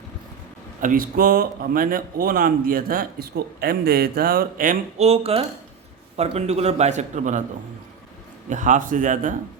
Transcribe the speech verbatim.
अब इसको मैंने ओ नाम दिया था, इसको एम दे देता है और एम ओ का परपेंडिकुलर बाइसेक्टर बनाता हूँ। ये हाफ से ज़्यादा